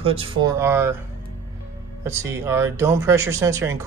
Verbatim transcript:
puts for our, let's see, our dome pressure sensor and